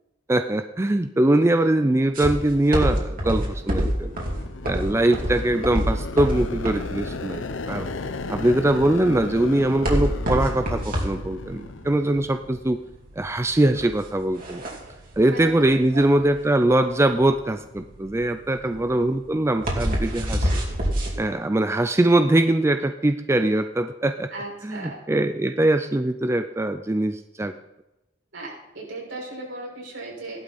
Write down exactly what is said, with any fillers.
তো উনি আবার এই যে নিউটনকে নিয়েও আ গল্প শোনাইতেন। আ লাইফটাকে একদম বাস্তবমুখী করে তিনি শোনাইতেন। আর আপনি যেটা বললেন না যে উনি এমন কোন কড়া কথা কখনো বলতেন না। কেন যেন সবকিছু আ হাসি, হাসি কথা বলতেন। আর এতে করেই নিজের মধ্যে একটা লজ্জা বোধ কাজ করত যে এত একটা বড় ভুল করলাম স্যার দেখে হাসি। হ্যাঁ, মানে হাসির মধ্যেই কিন্তু একটা টিটকারি অর্থাৎ আচ্ছা। এ এটাই আসলে ভিতরে একটা জিনিস জাগতো। না, এটাই তো আসলে বড় বিষয় যে